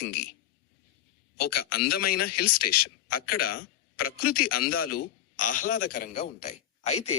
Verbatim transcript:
సింగి ఒక అందమైన hill station. అక్కడ ప్రకృతి అందాలు ఆహ్లాదకరంగా ఉంటాయి. అయితే